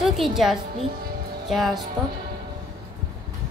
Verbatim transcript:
Okay, Jasper. Jasper.